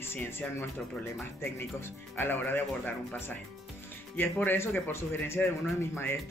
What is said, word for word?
eficiencia en nuestros problemas técnicos a la hora de abordar un pasaje. Y es por eso que, por sugerencia de uno de mis maestros,